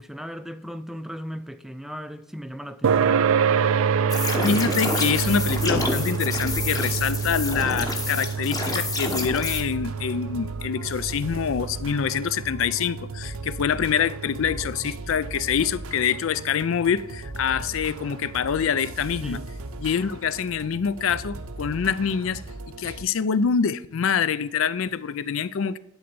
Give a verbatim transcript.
A ver de pronto un resumen pequeño, a ver si me llama la atención. Fíjate que es una película bastante interesante que resalta las características que tuvieron en, en El Exorcismo mil novecientos setenta y cinco, que fue la primera película de exorcista que se hizo, que de hecho Scary Movie hace como que parodia de esta misma. Y ellos lo que hacen en el mismo caso con unas niñas, y que aquí se vuelve un desmadre literalmente, porque tenían como que